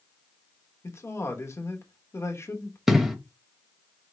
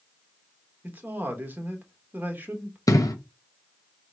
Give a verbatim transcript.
It's odd, isn't it, that I shouldn't